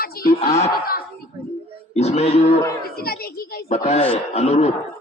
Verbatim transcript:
कि आप इसमें जो बताए अनुरूप